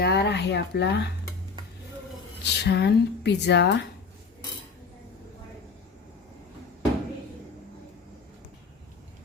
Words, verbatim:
तयार आहे आपला छान पिझ्झा.